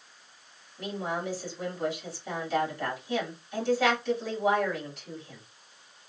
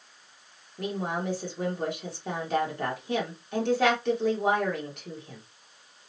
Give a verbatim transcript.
Meanwhile, Missus Wimbush has found out about him and is actively wiring to him.